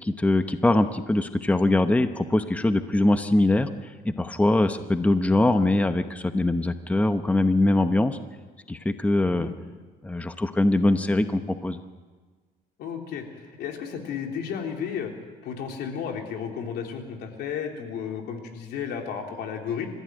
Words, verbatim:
qui te qui part un petit peu de ce que tu as regardé et te propose quelque chose de plus ou moins similaire et parfois, heu, ça peut être d'autres genres, mais avec soit les mêmes acteurs ou quand même une même ambiance, ce qui fait que, heu heu, je retrouve quand même des bonnes séries qu'on me propose. OK. Et est-ce que ça t'est déjà arrivé, heu, potentiellement avec les recommandations qu'on t'a faites ou, heu, comme tu disais là par rapport à l'algorithme